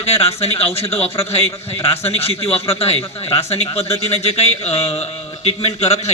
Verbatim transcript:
काही रासायनिक औषधं वापरत आहे, रासायनिक शेती वापरत आहे, रासायनिक पद्धतीने जे काही ट्रीटमेंट करत आहे